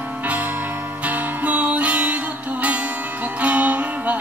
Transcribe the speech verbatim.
(no speech)